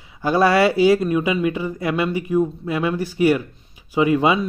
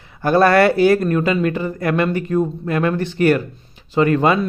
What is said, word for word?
अगला है एक Newton metre M am the cube M am the square sorry one